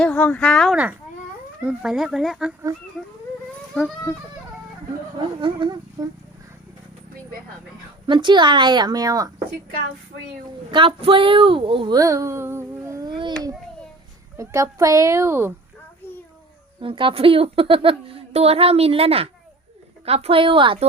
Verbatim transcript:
ห้องเท้าน่ะไปแล้วไปแล้ววิ่งไปหาแมวมันชื่ออะไรอ่ะแมวอ่ะชื่อกาฟิลกาฟิลโอ้ยกาฟิลกาฟิลตัวเท่ามินแล้วน่ะกาฟิลอ่ะตัว